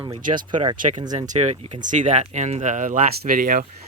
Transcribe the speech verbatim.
We just put our chickens into it. You can see that in the last video.